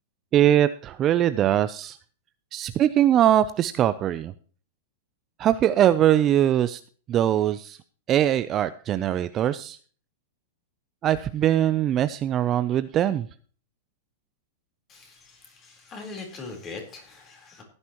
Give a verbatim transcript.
It really does. Speaking of discovery, have you ever used those A I art generators? I've been messing around with them. A little bit.